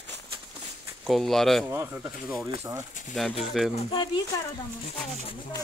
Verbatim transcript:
Qolları. Xırda-xırda doğrayırsan. Bir dənə düz deyilin. Təbii qaradanlıq.